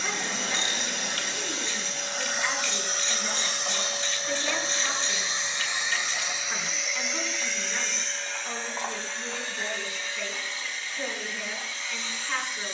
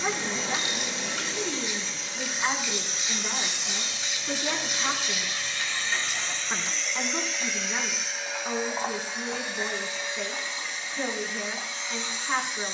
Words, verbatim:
It's average and dark, right? They get attractive and looks even younger, owing to a smooth boyish face, curly hair, and half-girl